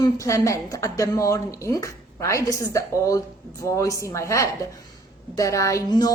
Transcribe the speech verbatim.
implement at the morning, right? This is the old voice in my head that I know